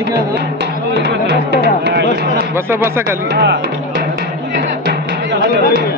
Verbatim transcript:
बसा बसा खाली.